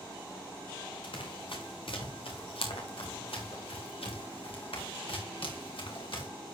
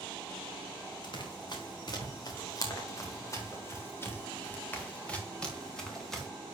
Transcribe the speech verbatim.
(no speech)